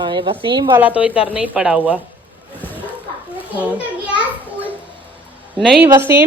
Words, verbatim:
हाँ वसीम वाला तो इधर नहीं पड़ा हुआ। हाँ। नहीं वसीम